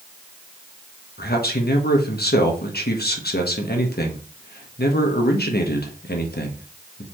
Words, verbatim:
Perhaps he never of himself achieved success in anything, never originated anything.